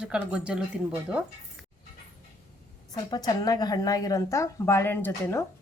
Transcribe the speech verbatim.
ಕಾಳು ಗೊಜ್ಜಲ್ಲೂ ತಿನ್ಬೋದು. ಸ್ವಲ್ಪ ಚೆನ್ನಾಗಿ ಹಣ್ಣಾಗಿರೋಂಥ ಬಾಳೆಹಣ್ಣು ಜೊತೆನೂ